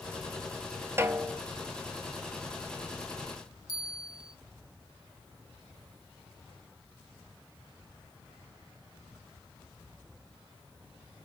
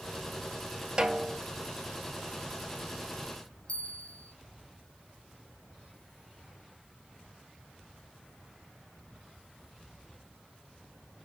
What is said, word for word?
(no speech)